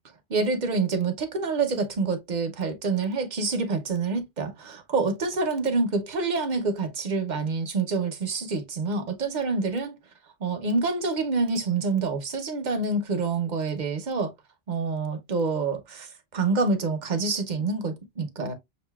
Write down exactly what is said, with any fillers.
예를 들어 인제 뭐 테크놀로지 같은 것들 발전을 해 기술이 발전을 했다. 그럼 어떤 사람들은 그 편리함의 그 가치를 많이 중점을 둘 수도 있지만 어떤 사람들은 어 인간적인 면이 점점 더 없어진다는 그런 거에 대해서 어 또 반감을 좀 가질 수도 있는 거니까요.